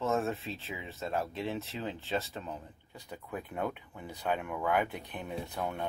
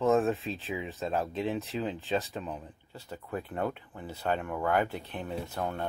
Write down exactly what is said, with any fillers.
couple other features that I'll get into in just a moment. Just a quick note, when this item arrived, it came in its own uh,